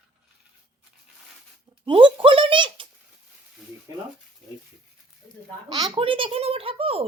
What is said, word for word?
মুখ খুলুনি, এখনই দেখে নেবো ঠাকুর।